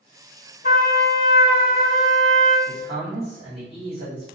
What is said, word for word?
The calmness and the ease of his